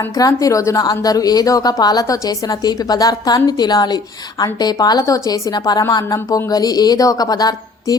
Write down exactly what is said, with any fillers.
సంక్రాంతి రోజున అందరూ ఏదో ఒక పాలతో చేసిన తీపి పదార్థాన్ని తినాలి. అంటే పాలతో చేసిన పరమాన్నం, పొంగలి, ఏదో ఒక పదార్థం